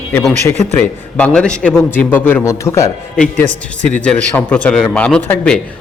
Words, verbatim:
এবং সেক্ষেত্রে বাংলাদেশ এবং জিম্বাবুয়ের মধ্যকার এই টেস্ট সিরিজের সম্প্রচারের মানও থাকবে